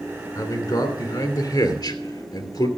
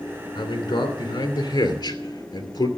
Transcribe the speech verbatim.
having got behind the hedge and put